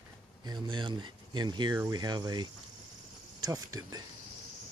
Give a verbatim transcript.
And then in here we have a tufted